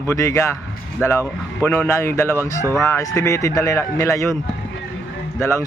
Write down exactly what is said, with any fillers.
Bodega, dalawang puno na yung dalawang store. Mga estimated na nila, nila yun. Dalawang